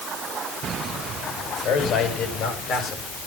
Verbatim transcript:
Sirs, I did not pass it.